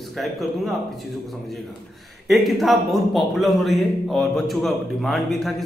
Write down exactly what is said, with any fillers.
Describe कर दूंगा, आपकी चीज़ों को समझिएगा। एक किताब बहुत पॉपुलर हो रही है और बच्चों का डिमांड भी था कि